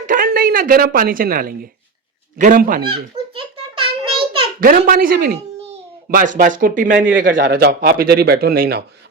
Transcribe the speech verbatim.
ठंड नहीं ना, गर्म पानी से नहा लेंगे, गर्म पानी से। गर्म पानी से भी नहीं, बस बस कुट्टी मैं नहीं लेकर जा रहा, जाओ आप इधर ही बैठो, नहीं नहाओ।